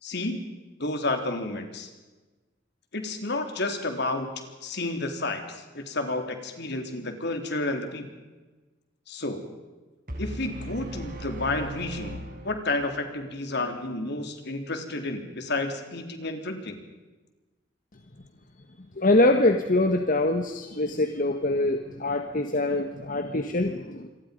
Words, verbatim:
See, those are the moments. It's not just about seeing the sights, it's about experiencing the culture and the people. So, if we go to the wild region, what kind of activities are you most interested in besides eating and drinking? I love to explore the towns, visit local artisans, artisans,